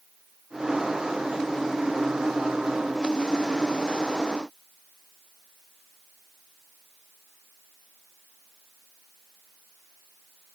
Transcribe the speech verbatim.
(no speech)